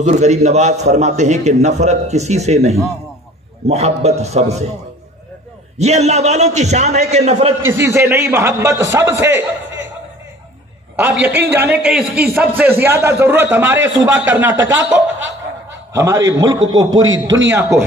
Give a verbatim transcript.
हुज़ूर गरीब नवाज फरमाते हैं कि नफरत किसी से नहीं, मोहब्बत सबसे। ये अल्लाह वालों की शान है कि नफरत किसी से नहीं, मोहब्बत सबसे। आप यकीन जाने कि इसकी सबसे ज्यादा जरूरत हमारे सूबा कर्नाटका को, हमारे मुल्क को, पूरी दुनिया को है।